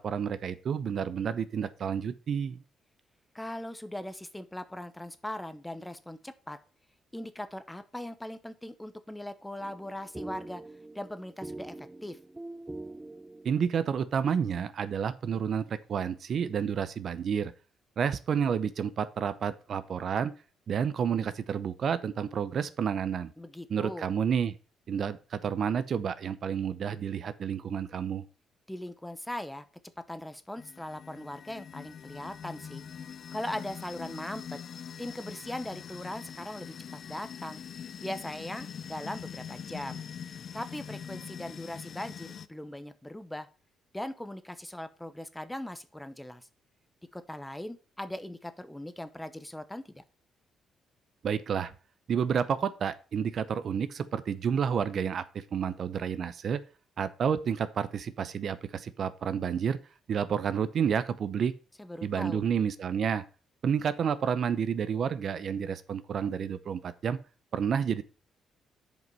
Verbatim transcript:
laporan mereka itu benar-benar ditindaklanjuti. Kalau sudah ada sistem pelaporan transparan dan respon cepat, indikator apa yang paling penting untuk menilai kolaborasi warga dan pemerintah sudah efektif? Indikator utamanya adalah penurunan frekuensi dan durasi banjir, respon yang lebih cepat terhadap laporan, dan komunikasi terbuka tentang progres penanganan. Menurut Begitu. kamu nih, indikator mana coba yang paling mudah dilihat di lingkungan kamu? Di lingkungan saya, kecepatan respon setelah laporan warga yang paling kelihatan sih. Kalau ada saluran mampet, tim kebersihan dari kelurahan sekarang lebih cepat datang. Biasanya dalam beberapa jam. Tapi frekuensi dan durasi banjir belum banyak berubah dan komunikasi soal progres kadang masih kurang jelas. Di kota lain, ada indikator unik yang pernah jadi sorotan tidak? Baiklah, di beberapa kota, indikator unik seperti jumlah warga yang aktif memantau drainase atau tingkat partisipasi di aplikasi pelaporan banjir dilaporkan rutin ya ke publik. Saya baru Di tahu. Bandung nih misalnya, peningkatan laporan mandiri dari warga yang direspon kurang dari dua puluh empat jam pernah jadi